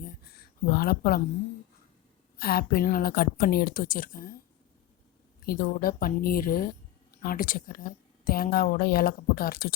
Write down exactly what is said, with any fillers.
வாழைப்பழமும் ஆப்பிளும் நல்லா கட் பண்ணி எடுத்து வச்சுருக்கேன். இதோட பன்னீர், நாட்டு சக்கரை, தேங்காவோட ஏலக்காய் போட்டு அரைச்சி வச்சு